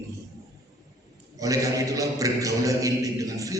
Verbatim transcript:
Oleh karena itulah bergaulah intim dengan firman